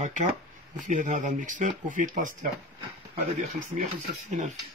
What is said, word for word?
هكا، وفيه هذا الميكسور وفيه الطاس تاعو، هذا ديال خمسمية وخمسة وستين ألف.